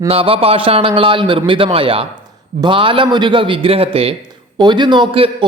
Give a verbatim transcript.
നവപാഷാണങ്ങളാൽ നിർമ്മിതമായ ബാലമുരുക വിഗ്രഹത്തെ ഒരു നോക്ക്